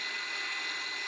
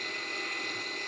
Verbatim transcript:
(no speech)